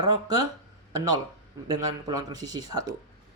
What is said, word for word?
taruh ke nol dengan peluang transisi satu.